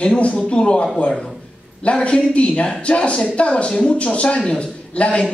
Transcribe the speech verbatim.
en un futuro acuerdo. La Argentina ya ha aceptado hace muchos años la